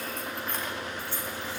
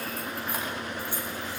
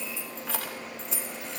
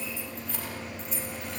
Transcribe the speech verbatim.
(no speech)